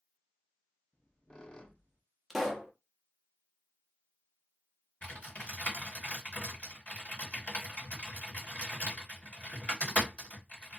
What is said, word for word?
(no speech)